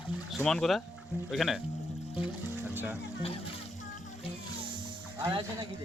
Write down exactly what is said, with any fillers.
সুমন কোথায়? ওইখানে? আচ্ছা।